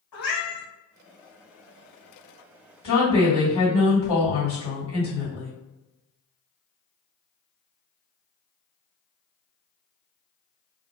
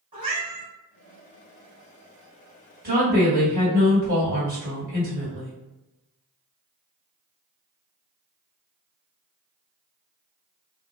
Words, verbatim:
John Bailey had known Paul Armstrong intimately.